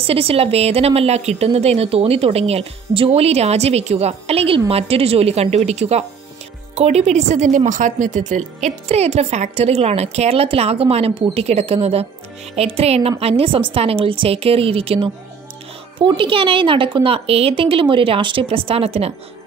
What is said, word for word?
അനുസരിച്ചുള്ള വേതനമല്ല കിട്ടുന്നത് എന്ന് തോന്നി തുടങ്ങിയാൽ ജോലി രാജിവെക്കുക, അല്ലെങ്കിൽ മറ്റൊരു ജോലി കണ്ടുപിടിക്കുക. കൊടി പിടിച്ചതിന്റെ മഹാത്മ്യത്തിൽ എത്രയെത്ര ഫാക്ടറികളാണ് കേരളത്തിലാകമാനം പൂട്ടിക്കിടക്കുന്നത്. എത്രയെണ്ണം അന്യ സംസ്ഥാനങ്ങളിൽ ചേക്കേറിയിരിക്കുന്നു. പൂട്ടിക്കാനായി നടക്കുന്ന ഏതെങ്കിലും ഒരു രാഷ്ട്രീയ പ്രസ്ഥാനത്തിന്